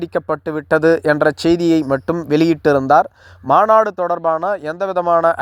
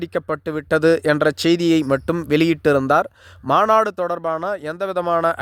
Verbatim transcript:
அடிக்கப்பட்டு விட்டது என்ற செய்தியை மட்டும் வெளியிட்டிருந்தார். மாநாடு தொடர்பான எந்தவிதமான